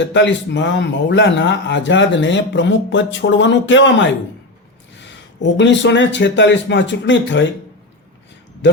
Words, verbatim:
તેતાલીસમાં મૌલાના આઝાદને પ્રમુખ પદ છોડવાનું કહેવામાં આવ્યું. ઓગણીસો ને છેતાલીસમાં ચૂંટણી થઈ.